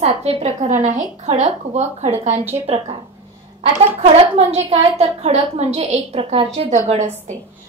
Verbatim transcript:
सातवे प्रकरण आहे खडक व खडकांचे प्रकार। आता खडक म्हणजे काय तर खडक म्हणजे एक प्रकारचे दगड असते